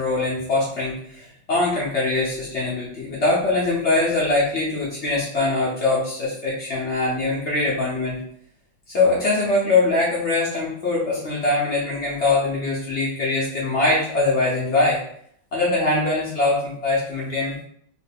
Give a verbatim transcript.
role in fostering long-term career sustainability. Without balance, employers are likely to experience burnout, job satisfaction, and even career abandonment. So, excessive workload, lack of rest, and poor personal time management can cause individuals to leave careers they might otherwise enjoy. On the other hand, balance allows employees to maintain